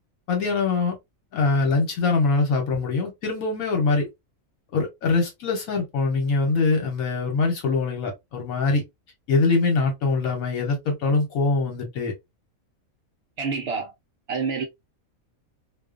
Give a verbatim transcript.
மதியானம் அ லஞ்ச் தான் நம்மளால சாப்பிட முடியும். திரும்பவுமே ஒரு மாரி ஒரு ரெஸ்ட்லெஸ்ஸா இருப்போம். நீங்க வந்து அந்த ஒரு மாரி சொல்லுவோம் இல்லைங்களா? ஒரு மாரி எதுலயுமே நாட்டம் இல்லாம, எத தொட்டாலும் கோவம் வந்துட்டு கண்டிப்பா. அது மாரி